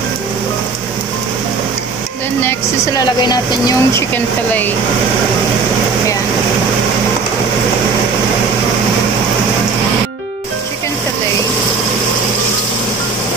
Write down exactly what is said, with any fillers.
Then next is lalagay natin yung chicken fillet. Ayan. Chicken fillet.